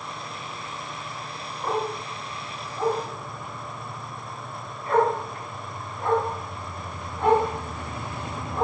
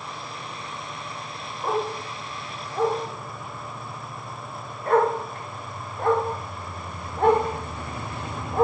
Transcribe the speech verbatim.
(no speech)